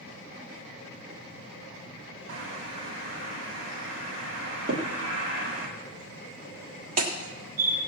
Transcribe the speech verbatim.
(no speech)